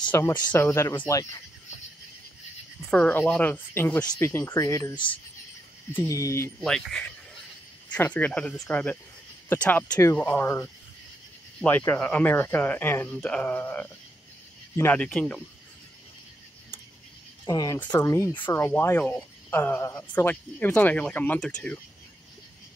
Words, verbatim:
So much so that it was like, for a lot of English-speaking creators, the, like, trying to figure out how to describe it, the top two are, like, uh, America and uh, United Kingdom. And for me, for a while, uh, for, like, it was only, like, a month or two,